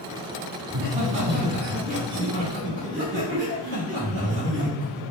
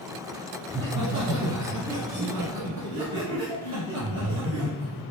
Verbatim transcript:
(no speech)